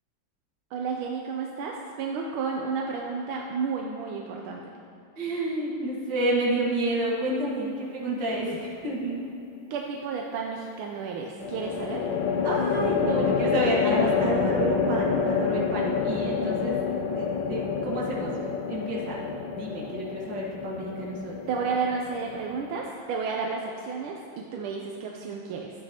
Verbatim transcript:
Hola Jenny, ¿cómo estás? Vengo con una pregunta muy, muy importante. No sé, me dio miedo. Cuéntame, ¿qué pregunta es? ¿Qué tipo de pan mexicano eres? ¿Quieres saber? Ay, no, yo quiero saber. Además, adoro el pan, adoro el pan. Y entonces, de, de- ¿cómo hacemos? Empieza, dime, que yo quiero saber qué pan mexicano soy. Te voy a dar una serie de preguntas, te voy a dar las opciones y tú me dices qué opción quieres.